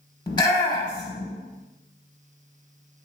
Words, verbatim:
Ass!